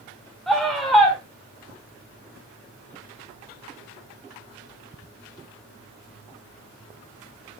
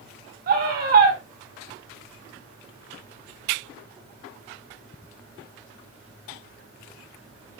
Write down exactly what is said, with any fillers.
(no speech)